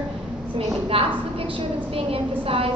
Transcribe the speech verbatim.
So maybe that's the picture that's being emphasized.